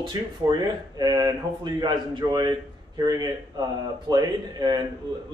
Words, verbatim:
toot for you, and hopefully you guys enjoy hearing it uh, played. And